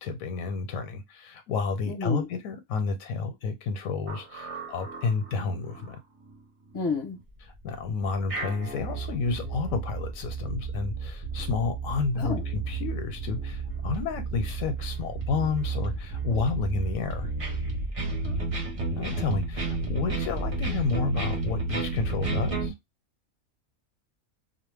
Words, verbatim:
tipping and turning, while the Mhm. elevator on the tail, it controls up and down movement. Mm. Now, modern planes, they also use autopilot systems and small onboard Oh. computers to automatically fix small bumps or wobbling in the air. Now, tell me, would you like to hear more about what each control does?